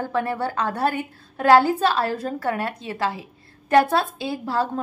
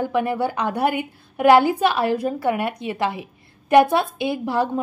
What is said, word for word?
संकल्पनेवर आधारित रॅलीचं आयोजन करण्यात येत आहे। त्याचाच एक भाग